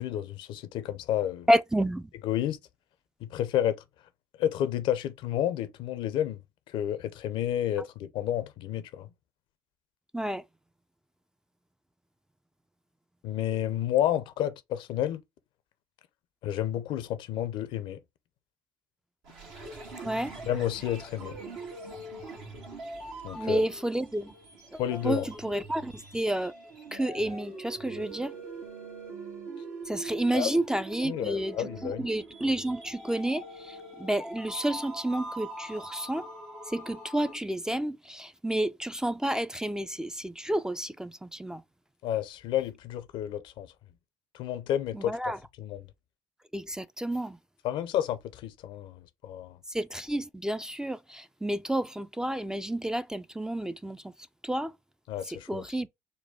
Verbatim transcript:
dans une société comme ça, euh, Être humain. égoïste, ils préfèrent être, être détachés de tout le monde et tout le monde les aime que être aimé et être dépendant, entre guillemets, tu vois. Ouais. Mais moi, en tout cas, à titre personnel, j'aime beaucoup le sentiment de aimer. Ouais. J'aime aussi être aimé. Donc, euh, Mais il faut les deux. pour les deux, Sinon, tu en pourrais pas rester euh, que aimé. Tu vois ce que je veux dire? Ça serait, Ah imagine, oui, t'arrives euh, et ah du oui, bah coup, oui. les- tous les gens que tu connais, ben, le seul sentiment que tu ressens, c'est que toi, tu les aimes, mais tu ressens pas être aimé. C'est, c'est dur aussi comme sentiment. Ouais, celui-là, il est plus dur que l'autre sens. Ouais. Tout le monde t'aime, mais toi, tu t'en Voilà. fous de tout le monde. Exactement. Enfin, même ça, c'est un peu triste, hein. C'est pas... C'est triste, bien sûr, mais toi, au fond de toi, imagine, t'es là, t'aimes tout le monde, mais tout le monde s'en fout de toi. Ouais, c'est C'est chaud. horrible.